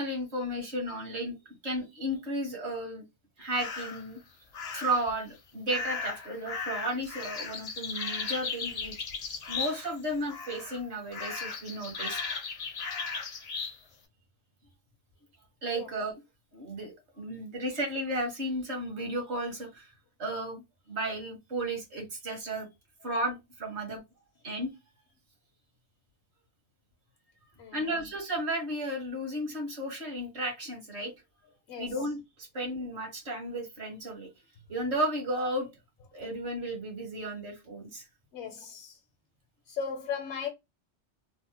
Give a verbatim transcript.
Information online can increase uh, hacking, fraud, data theft. The fraud is uh, one of the major things which most of them are facing nowadays. If we notice, like uh, the, recently we have seen some video calls uh, uh, by police. It's just a fraud from other end, and Mm. also somewhere we are losing some social interactions, right? We Yes. don't spend much time with friends only. Even though we go out, everyone will be busy on their phones. Yes. So from my